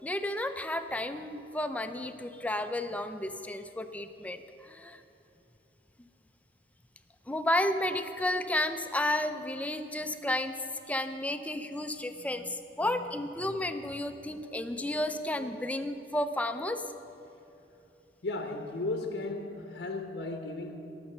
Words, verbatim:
They do not have time for money to travel long distance for treatment. Mobile medical camps are villages clients can make a huge difference. What improvement do you think N G Os can bring for farmers? Yeah, N G Os can help by giving